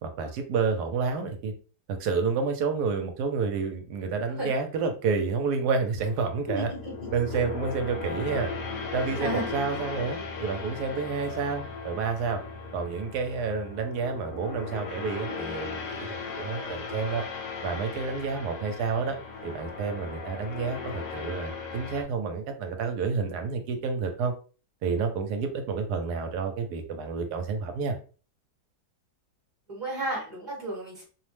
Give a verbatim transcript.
hoặc là shipper hỗn láo này kia. Thật sự luôn có mấy số người một số người thì người ta đánh giá rất là kỳ, hông có liên quan đến sản phẩm cả, nên xem cũng phải xem cho kỹ nha. Đăng ký xem một À. sao xong rồi á, thì bạn cũng xem tới hai sao, rồi ba sao, còn những cái, ơ, đánh giá mà bốn năm sao trở đi á thì cũng hông cần xem đâu. Và mấy cái đánh giá một hai sao đó đó, thì bạn xem là người ta đánh giá có thực sự là chính xác hông, bằng cái cách là người ta có gửi hình ảnh này kia chân thực hông, thì nó cũng sẽ giúp ích một cái phần nào cho cái việc là bạn lựa chọn sản phẩm nha. Đúng rồi ha, đúng là thường mình s